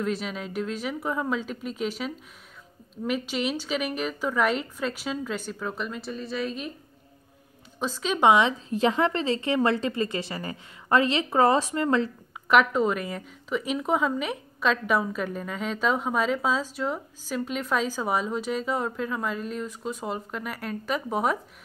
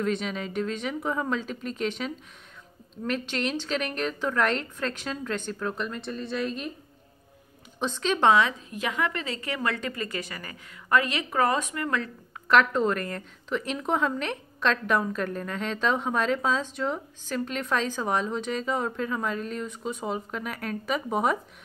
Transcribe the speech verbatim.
Division है, division को हम मल्टीप्लिकेशन में चेंज करेंगे तो राइट फ्रैक्शन रेसिप्रोकल में चली जाएगी। उसके बाद यहाँ पे देखिए मल्टीप्लिकेशन है और ये क्रॉस में मल्ट कट हो रही हैं, तो इनको हमने कट डाउन कर लेना है, तब हमारे पास जो सिंप्लीफाई सवाल हो जाएगा और फिर हमारे लिए उसको सॉल्व करना एंड तक बहुत